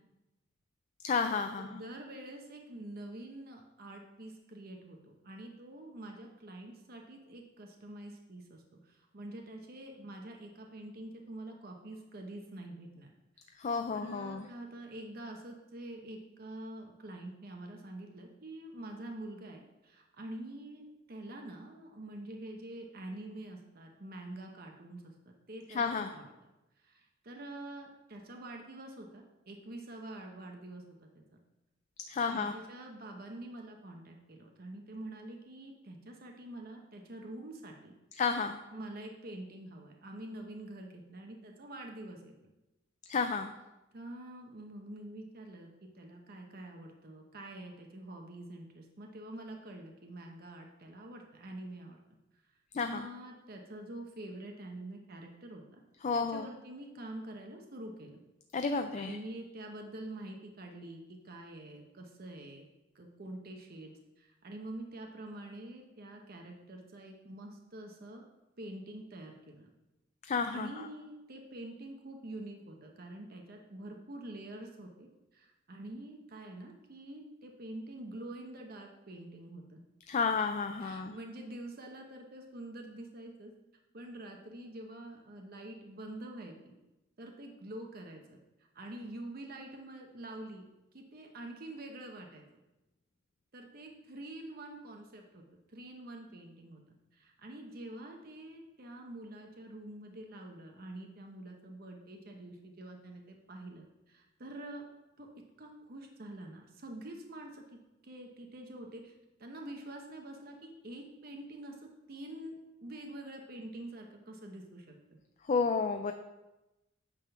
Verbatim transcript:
हां, हां, हां. दरवेळेस एक नवीन आर्ट पीस क्रिएट होतो आणि तो माझ्या क्लायंट्ससाठीच एक कस्टमाइज्ड पीस असतो. म्हणजे त्याचे माझ्या एका पेंटिंगचे तुम्हाला कॉपीज कधीच नाही भेटणार. हो, हो, तर हो. अ, काय होतं एकदा असंच ते एका क्लायंटने आम्हाला सांगितलं, की माझा मुलगा आहे आणि त्याला ना म्हणजे हे जे ॲनिमे असतात, मँगा कार्टून्स असतात, ते त्याला हां, हां. खूप आवडतात. तर अ, त्याचा वाढदिवस होता. एकविसावा वाढदिवस होता त्याचा. हां, आणि हां. त्याच्या बाबांनी मला कॉन्टॅक्ट केलं होतं आणि ते म्हणाले, की त्याच्यासाठी मला त्याच्या रूमसाठी हां, हां. मला एक पेंटिंग हवंय. आम्ही नवीन घर घेतलंय आणि त्याचा वाढदिवस येतोय. हां, हां. तर मग मी विचारलं, की त्याला काय-काय आवडतं? काय आहे त्याची हॉबीज, इंटरेस्ट? मग तेव्हा मला कळलं, की मँगा आर्ट त्याला आवडतं, ॲनिमे आवडतं. हां, हां. मग त्याचा जो फेव्हरेट ॲनिमे कॅरेक्टर होता, हो, हो. त्याच्यावरती मी काम करायला सुरू केलं. अरे बापरे! आणि मी त्याबद्दल माहिती काढली, की काय आहे, कसं आहे, क कोणते शेड्स आणि मग मी त्याप्रमाणे त्या कॅरेक्टरचं एक मस्त असं पेंटिंग तयार केलं. हां, हां, हां. आणि ते पेंटिंग खूप युनिक होतं कारण त्याच्यात भरपूर लेयर्स होते आणि काय आहे ना, की ते painting glow in the dark painting होतं. हां, हां, हां, हां. म्हणजे दिवसाला तर ते सुंदर दिसायचंच, पण रात्री जेव्हा अ, लाईट बंद व्हायची, तर ते ग्लो करायचं आणि यूव्ही लाईट मग लावली, की ते आणखीन वेगळं वाटायचं. तर ते एक थ्री इन वन कॉन्सेप्ट होतं. थ्री इन वन पेंटिंग होतं. आणि जेव्हा ते त्या मुलाच्या रूममध्ये लावलं आणि त्या मुलाचं बर्थडेच्या दिवशी जेव्हा त्याने ते पाहिलं, तर अ, तो इतका खुश झाला ना, सगळीच माणसं तितके तिथे जे होते त्यांना विश्वास नाही बसला, की एक पेंटिंग असं तीन वेगवेगळ्या पेंटिंगसारखं कसं दिसू शकतं. हो, बरं.